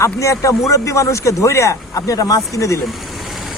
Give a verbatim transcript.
আপনি একটা মুরব্বী মানুষকে ধইরা আপনি একটা মাছ কিনে দিলেন।